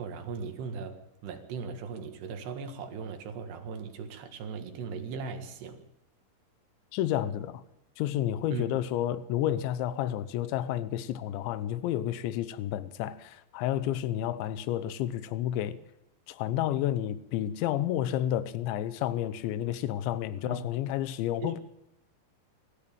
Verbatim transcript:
然后你用的稳定了之后，你觉得稍微好用了之后，然后你就产生了一定的依赖性。是这样子的，就是你会觉得说，如果你下次要换手机又再换一个系统的话，你就会有个学习成本在。还有就是你要把你所有的数据全部给传到一个你比较陌生的平台上面去，那个系统上面，你就要重新开始使用。会不